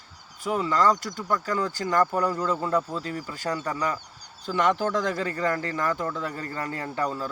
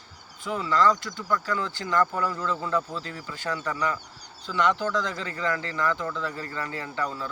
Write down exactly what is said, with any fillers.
So నా చుట్టుపక్కల వచ్చి నా పొలం చూడకుండా పోతేవి ప్రశాంత్ అన్న, సో నా తోట దగ్గరికి రండి నా తోట దగ్గరికి రండి అంటా ఉన్నారు.